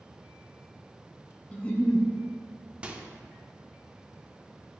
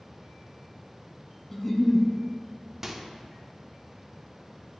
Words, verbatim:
(no speech)